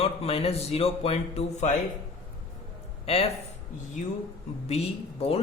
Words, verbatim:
naught minus zero point two five F U B bolt.